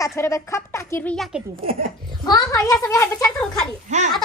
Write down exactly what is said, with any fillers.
का छोरे बे खपटा चिरविया के दिन हां हां ये सब यहां बेचार करो खाली हां